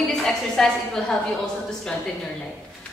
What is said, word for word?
This exercise, it will help you also to strengthen your leg.